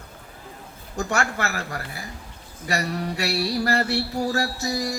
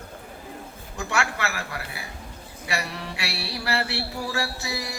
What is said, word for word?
ஒரு பாட்டு பாடுறது பாருங்க. கங்கை நதி புறத்து